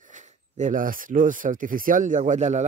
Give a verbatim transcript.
de las luz artificial, ya guarda la